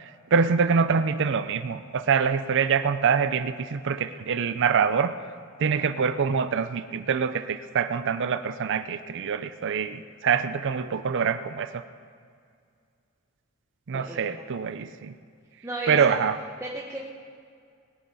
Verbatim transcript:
Pero siento que no transmiten lo mismo. O sea, las historias ya contadas es bien difícil porque el narrador tiene que poder como transmitirte lo que te está contando la persona que escribió la historia. Y, o sea, siento que muy pocos logran como eso. No sé, tú ahí sí. No, yo Pero, sé, ajá. fíjate que